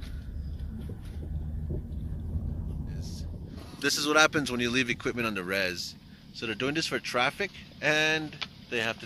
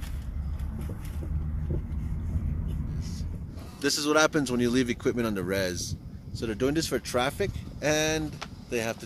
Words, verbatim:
This, this is what happens when you leave equipment on the res. So they're doing this for traffic, and they have to